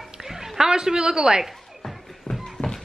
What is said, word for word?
How much do we look alike?